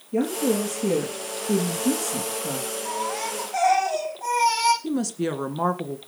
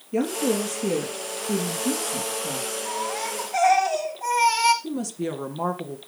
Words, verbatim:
Young girls here feel decent, though. You must be a remarkable